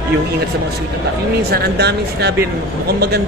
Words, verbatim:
yung ingat sa mga sweet attack. Yung minsan, ang daming sinabi, mukhang maganda